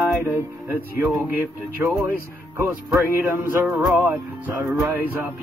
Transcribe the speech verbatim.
It's your gift of choice, 'cause freedom's a right, so raise up